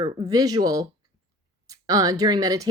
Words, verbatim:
visual uh, during meditation.